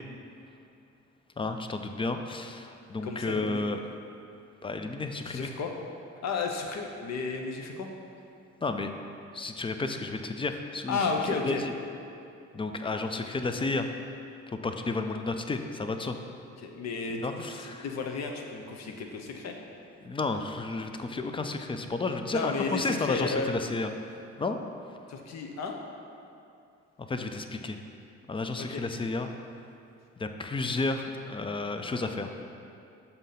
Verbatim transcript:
Hein, tu t'en doutes bien. Comme Donc, ça éliminé? euh, bah, éliminer, Ça fait supprimer. quoi? Ah, supprime. Mais, mais j'ai fait quoi? Non, mais si tu répètes ce que je vais te dire, ou ce Ah, que ok, tu as ok. déjà dit. Donc, agent secret de la C I A. Faut pas que tu dévoiles mon identité, ça va de soi. Ok. Mais du Non? coup, si je dévoile rien, tu peux me confier quelques secrets. Non, je vais te confier aucun secret. Cependant, je veux te dire à Non, quoi mais les consiste un agent secrets. secret de la C I A. Non? Euh, sur qui? Hein? En fait, je vais t'expliquer. Un agent Ok. secret de la C I A, il y a plusieurs euh, choses à faire.